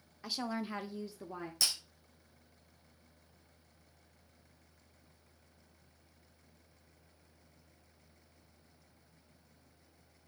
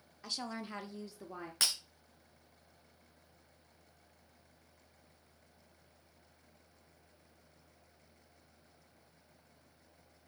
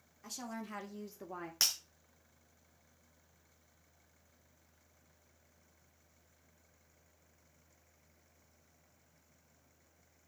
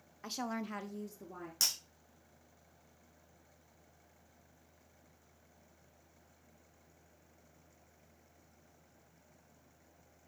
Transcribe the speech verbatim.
I shall learn how to use the wire.